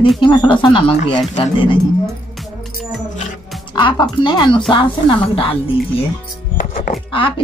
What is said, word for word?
देखिए मैं थोड़ा सा नमक भी ऐड कर दे रही हूँ। आप अपने अनुसार से नमक डाल दीजिए। आप